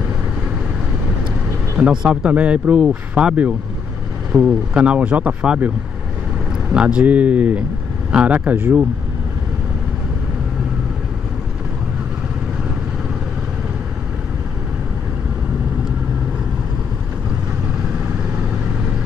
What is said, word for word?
Mandar um salve também aí pro Fábio, pro canal J Fábio, lá de Aracaju.